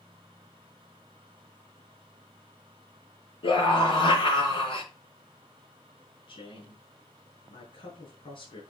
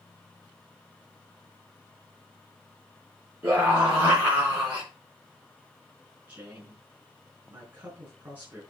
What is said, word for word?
Ah! Jane, my cup of prosperity